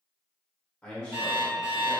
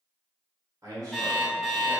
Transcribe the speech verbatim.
I am sorry.